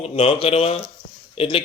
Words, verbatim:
ન કરવા એટલે